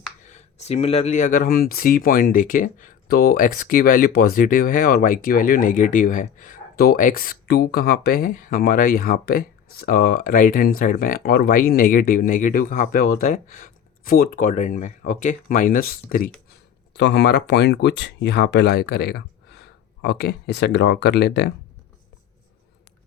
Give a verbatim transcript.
Similarly अगर हम C point देखें तो x की वैल्यू पॉजिटिव है और y की वैल्यू नेगेटिव है, तो एक्स टू कहाँ पे है हमारा, यहाँ पे राइट हैंड साइड में, और y नेगेटिव नेगेटिव कहाँ पे होता है, फोर्थ क्वाड्रेंट में, ओके, माइनस थ्री। तो हमारा पॉइंट कुछ यहाँ पे लाई करेगा, ओके। इसे ड्रॉ कर लेते हैं।